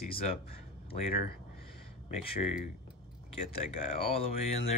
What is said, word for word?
these up later. Make sure you get that guy all the way in there.